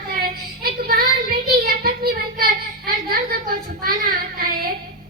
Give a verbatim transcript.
एक महान बेटी या पत्नी बनकर हर दर्द को छुपाना आता है।